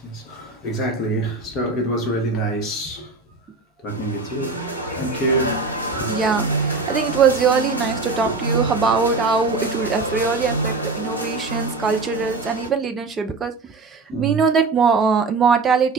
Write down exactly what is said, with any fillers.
Yes, exactly. So it was really nice talking with you. Thank you. Yeah, I think it was really nice to talk to you about how it would aff- really affect the innovations, culturals, and even leadership because we know that mo- uh, immortality